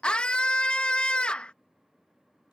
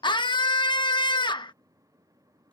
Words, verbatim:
(no speech)